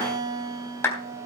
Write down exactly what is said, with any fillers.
(no speech)